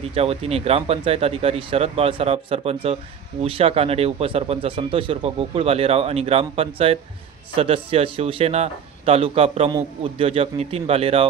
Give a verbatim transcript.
तिच्या वतीने ग्रामपंचायत अधिकारी शरद बाळसराफ, सरपंच उषा कानडे, उपसरपंच संतोष उर्फ गोकुळ भालेराव आणि ग्रामपंचायत सदस्य शिवसेना तालुका प्रमुख उद्योजक नितीन भालेराव